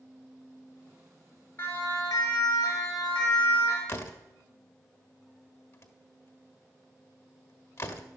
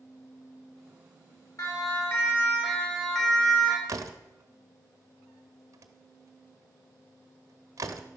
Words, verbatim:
(no speech)